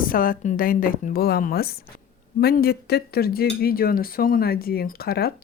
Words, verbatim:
салатын дайындайтын боламыз. Міндетті түрде видеоны соңына дейін қарап,